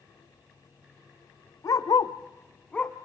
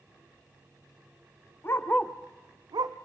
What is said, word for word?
(no speech)